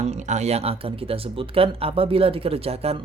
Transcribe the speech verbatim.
yang akan kita sebutkan apabila dikerjakan